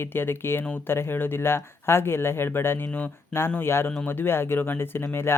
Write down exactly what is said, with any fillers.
ರೀತಿ ಅದಕ್ಕೆ ಏನು ಉತ್ತರ ಹೇಳೋದಿಲ್ಲ. ಹಾಗೆ ಎಲ್ಲ ಹೇಳಬೇಡ ನೀನು. ನಾನು ಯಾರನ್ನು ಮದುವೆ ಆಗಿರೋ ಗಂಡಸಿನ ಮೇಲೆ